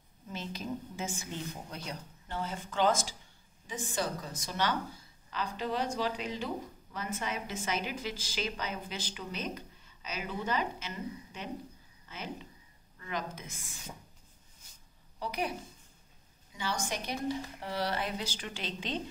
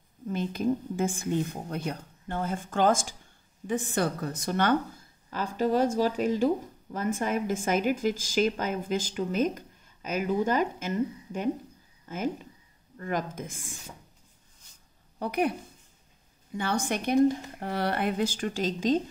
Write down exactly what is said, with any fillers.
making this leaf over here. Now I have crossed this circle. So now afterwards what we'll do, once I have decided which shape I wish to make, I'll do that and then I'll rub this. Okay. Now second, uh, I wish to take the